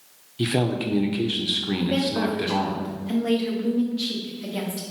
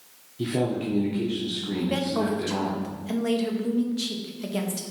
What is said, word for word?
He found the communication screen and Bent snapped over it top on. and laid her blooming cheek against his.